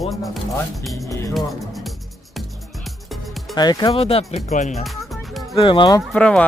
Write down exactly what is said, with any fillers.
Вона офігеть. А яка вода прикольна. Диви, мама права.